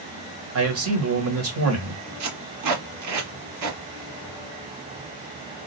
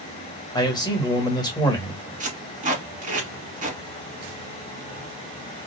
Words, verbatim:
I have seen the woman this morning.